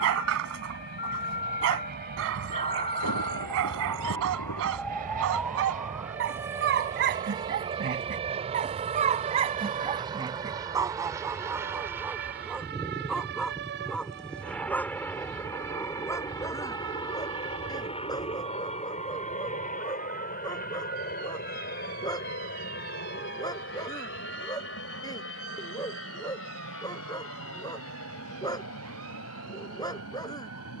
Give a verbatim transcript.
What?